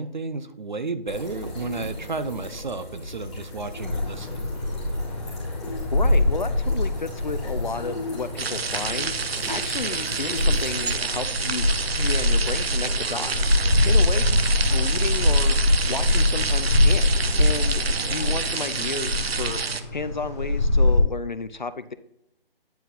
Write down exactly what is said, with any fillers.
things way better when I try them myself instead of just watching or listening. Right. Well, that totally fits with a lot of what people find. Actually, doing something helps you you and your brain connect the dots. In a way, reading or watching sometimes can't. And do you want some ideas for hands-on ways to learn a new topic that